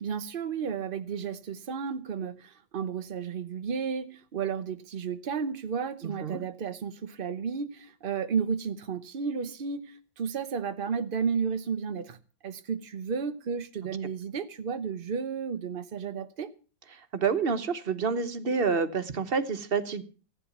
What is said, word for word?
Bien sûr, oui, heu, avec des gestes simples comme, heu, un brossage régulier ou alors des petits jeux calmes, tu vois? Qui vont être Mmh. adaptés à son souffle à lui, heu, une routine tranquille aussi. Tout ça, ça va permettre d'améliorer son bien-être. Est-ce que tu veux que je te donne OK. des idées, tu vois, de jeux ou de massages adaptés? Ah bah, oui, bien sûr, je veux bien des idées, heu, parce qu'en fait, il se fatigue